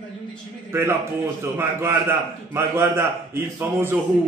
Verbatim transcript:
Per l'appunto, ma guarda, ma guarda il famoso Hu.